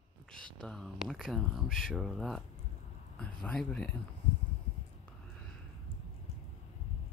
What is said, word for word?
Just um, looking, I'm sure that is vibrating.